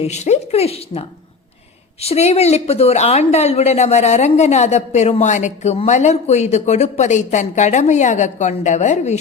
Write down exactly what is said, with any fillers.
ஸ்ரீ கிருஷ்ணா. ஸ்ரீவில்லிபுத்தூர் ஆண்டாளுடன் அவர் அரங்கநாத பெருமானுக்கு மலர் கொய்து கொடுப்பதை தன் கடமையாக கொண்டவர்